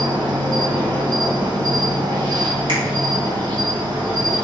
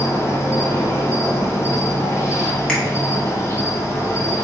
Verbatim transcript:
(no speech)